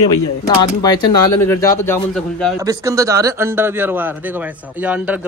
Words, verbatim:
भैया ना आदमी बाई चांस नाले में गिर जाए तो जामुन से खुल जाए। अब इसके अंदर जा रहे हैं अंडरवियर वायर, देखो भाई साहब ये अंडर